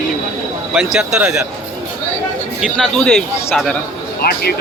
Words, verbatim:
पंच्याहत्तर हजार. कितना दूध है साधारण? आठ लीटर.